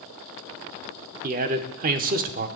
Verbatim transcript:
He added, "I insist upon